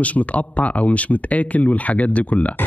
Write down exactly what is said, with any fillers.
مش متقطع او مش متاكل والحاجات دي كلها.